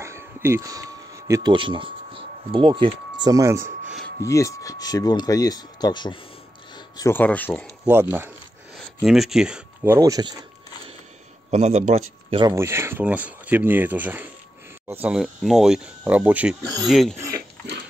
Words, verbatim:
И, и точно. Блоки, цемент есть, щебенка есть. Так что все хорошо. Ладно, не мешки ворочать. Надо брать и работать. У нас темнеет уже. Пацаны, новый рабочий день.